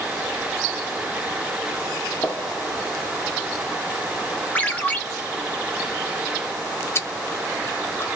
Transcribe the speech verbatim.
(no speech)